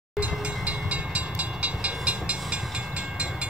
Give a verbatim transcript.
(no speech)